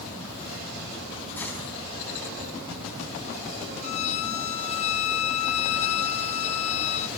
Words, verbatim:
(no speech)